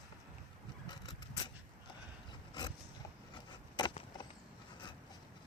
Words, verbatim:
(no speech)